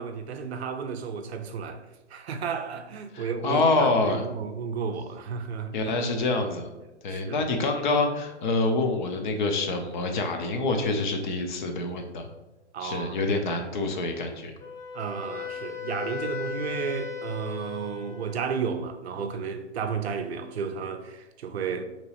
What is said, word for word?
问题，但是当他问的时候我猜不出来。我也我也他没有哦，问过我。原来是这样子。对，那你是。刚刚呃问我的那个什么哑铃，我确实是第一次被问到，是有哦，点难度，所以感觉呃，是哑铃这个东西，因为呃我家里有嘛，然后可能大部分家里没有，所以我常常就会